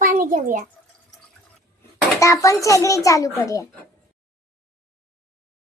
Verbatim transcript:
पाणी घेऊया. आता आपण सगळी चालू करूया.